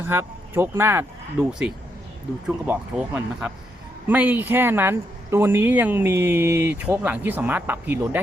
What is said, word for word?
นะครับโชคหน้าดูสิดูช่วงกระบอกโชคมันนะครับไม่แค่นั้นตัวนี้ยังมีโชคหลังที่สามารถปรับพีโหลดได้